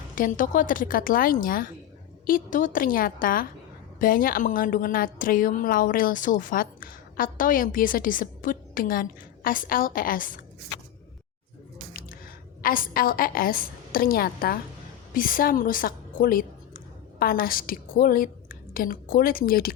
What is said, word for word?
dan toko terdekat lainnya, itu ternyata banyak mengandung natrium lauryl sulfat atau yang biasa disebut dengan S L E S. S L E S ternyata bisa merusak kulit, panas di kulit, dan kulit menjadi